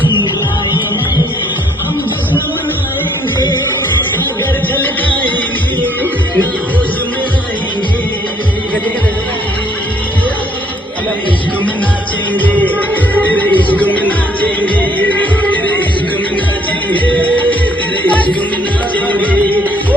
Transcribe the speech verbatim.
इश्क में नाचेंगे, तेरे इश्क में नाचेंगे, तेरे इश्क में नाचेंगे, तेरे इश्क में नाचेंगे।